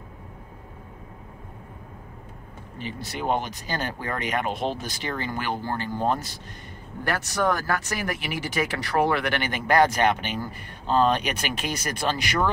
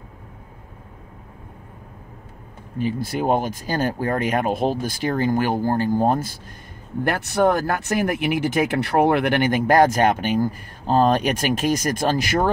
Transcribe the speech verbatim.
You can see while it's in it, we already had a hold the steering wheel warning once. That's uh, not saying that you need to take control or that anything bad's happening. Uh, it's in case it's unsure